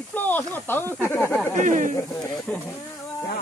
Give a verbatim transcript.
Lo sama tahu.